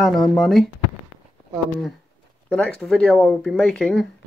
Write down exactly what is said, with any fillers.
can earn money. Um, the next video I will be making